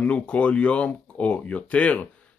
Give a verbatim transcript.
נו כל יום או יותר